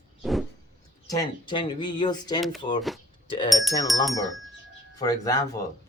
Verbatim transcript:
ten, ten, we use ten for uh, ten lumber. For example,